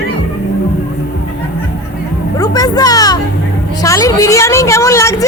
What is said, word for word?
রূপেশ দা, শালির বিরিয়ানি কেমন লাগছে?